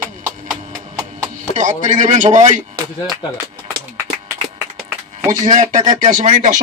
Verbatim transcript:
হাততালি দেবেন সবাই। পঁচিশ হাজার টাকা ক্যাশ মানি।